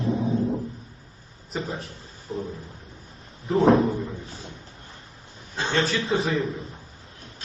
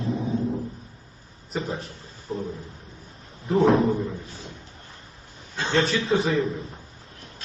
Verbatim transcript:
Це перша половина відповіді. Друга половина відповіді. Я чітко заявив,